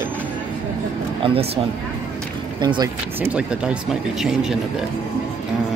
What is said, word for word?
on this one. Things like, it seems like the dice might be changing a bit. Uh,